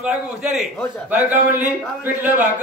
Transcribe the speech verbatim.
बायको हुशार आहे. बायका म्हणली पिठलं भाकर